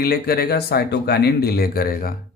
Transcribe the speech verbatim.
Delay करेगा, cytokinin delay करेगा।